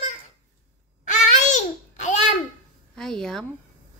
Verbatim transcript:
Ayam. Ayam.